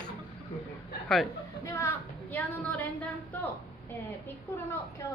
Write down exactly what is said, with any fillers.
はい。ではピアノの連弾と、えー、ピッコロの